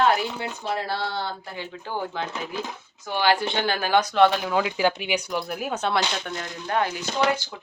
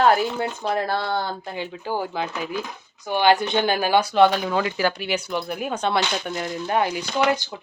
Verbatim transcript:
Arrangements ಮಾಡೋಣ ಅಂತ ಹೇಳ್ಬಿಟ್ಟು ಇದು ಮಾಡ್ತಾ ಇದ್ವಿ. ಸೊ ಆಸ್ ಯೂಶುವಲ್ ನನ್ನ ಲಾಸ್ಟ್ ವ್ಲಾಗಲ್ಲಿ ನೀವು ನೋಡಿರ್ತೀರಾ, ಪ್ರೀವಿಯಸ್ ವ್ಲಾಗ್ಸಲ್ಲಿ ಹೊಸ ಮಂಚ ತಂದಿರೋದ್ರಿಂದ ಇಲ್ಲಿ ಸ್ಟೋರೇಜ್ ಕೊಟ್ಟು